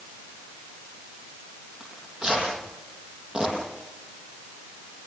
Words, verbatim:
(no speech)